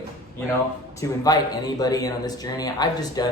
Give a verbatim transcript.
you know, to invite anybody in on this journey. I've just done